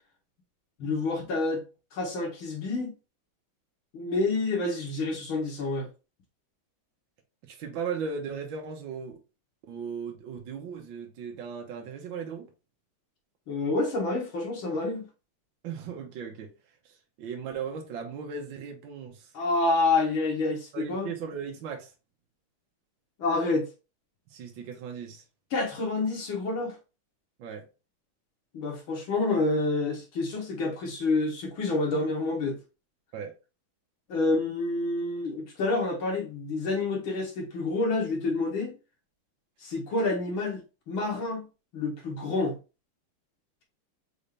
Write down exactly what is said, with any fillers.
Devoir ta tracer un Kisby, mais vas-y, je dirais soixante-dix en vrai. Tu fais pas mal de, de références aux, aux, aux deux roues. T'es t'es un- t'es intéressé par les deux roues? Euh, ouais, ça m'arrive, franchement, ça m'arrive. Ok, ok. Et malheureusement, c'était la mauvaise réponse. Ah, il y a, il y a, c'était J'aurais été quoi? sur le X-Max. Arrête. Si, c'était quatre-vingt-dix. quatre-vingt-dix ce gros-là? Ouais. Bah franchement, euh, ce qui est sûr, c'est qu'après ce, ce quiz, on va dormir moins bête. Ouais. Euh, tout à l'heure, on a parlé des animaux terrestres les plus gros. Là, je vais te demander, c'est quoi l'animal marin le plus grand?